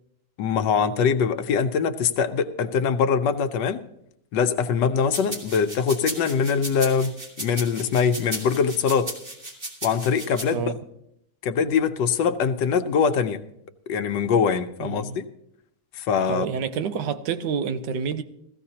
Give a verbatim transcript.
ما هو عن طريق بيبقى في انتنه بتستقبل، انتنه من بره المبنى تمام، لازقه في المبنى مثلا، بتاخد سيجنال من ال من ال اسمها ايه، من برج الاتصالات، وعن طريق كابلات بقى. اه. الكابلات دي بتوصلها بانتنات جوه تانية، يعني من جوه، يعني فاهم قصدي؟ ف اه يعني كأنكم حطيتوا انترميديت